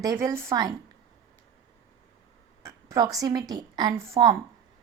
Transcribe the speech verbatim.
they will find proximity and form